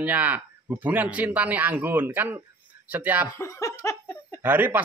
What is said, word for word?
hubungan cinta nih Anggun kan setiap hari pas